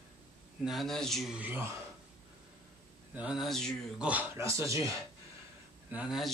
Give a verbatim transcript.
ななじゅうよん、ななじゅうご、ラストじゅう、ななじゅう